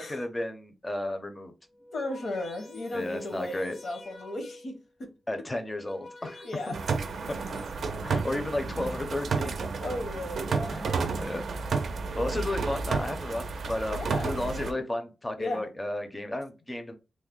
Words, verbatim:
could have been uh, removed. For sure. You don't yeah, need to weigh great. yourself on the Wii. At ten years old. Yeah. Or even like twelve or thirteen. Oh, really? Yeah. Well, this is really fun. Uh, I have to run, but uh, it was honestly really fun talking yeah. about uh, games. I haven't gamed